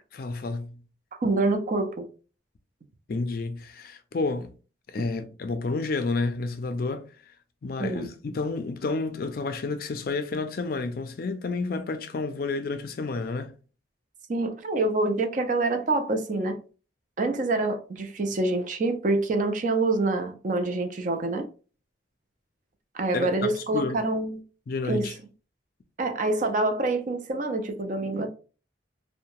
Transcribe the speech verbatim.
Fala, fala. Com dor no corpo. Entendi. Pô, é, é bom pôr um gelo, né? Nessa da dor. Mas, Sim. então, então, eu tava achando que você só ia final de semana. Então, você também vai praticar um vôlei durante a semana, né? Sim, ah, eu vou o dia que a galera topa, assim, né? Antes era difícil a gente ir porque não tinha luz na, na onde a gente joga, né? Aí É, agora tá eles escuro colocaram de noite. isso. É, aí só dava pra ir fim de semana, tipo domingo.